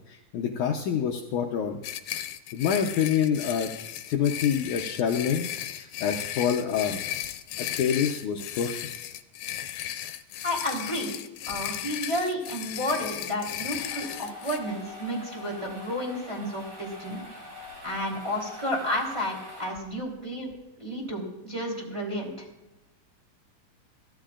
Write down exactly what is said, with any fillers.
and the casting was spot on. In my opinion, uh, Timothy uh, Chalamet as Paul um, Atreides was perfect. I agree. Uh, he really embodied that youthful awkwardness mixed with a growing sense of destiny. And Oscar Isaac as Duke Le- Leto, just brilliant.